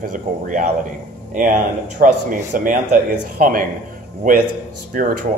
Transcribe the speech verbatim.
physical reality. And trust me, Samantha is humming with spiritual